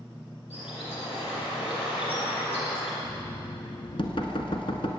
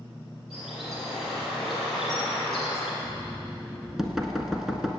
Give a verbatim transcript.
(no speech)